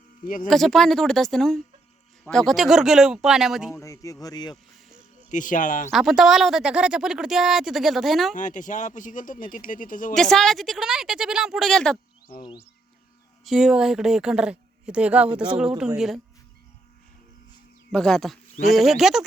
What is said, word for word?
कसं पाणी तोडत असते ना तेव्हा ते घर गेलं पाण्यामध्ये ते घर एक ते शाळा आपण तेव्हा आला होता त्या घराच्या पलीकडे त्या तिथं गेलतात है ना त्या शाळा पशी गेलतात ना तिथल्या तिथं जवळ ते शाळाची तिकडे नाही त्याच्या बी लांब पुढे गेलतात हे बघा इकडे खंडार इथं गाव होतं सगळं उठून गेलं बघा आता हे घेतात